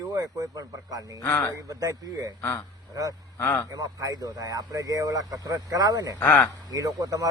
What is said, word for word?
હોય કોઈ પણ પ્રકારની એ બધા પીવે રસ, એમાં ફાયદો થાય. આપડે જે ઓલા કસરત કરાવે ને એ લોકો તમારે